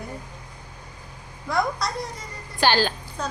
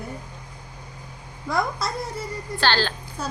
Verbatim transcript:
भाऊ अरे अरे चालला.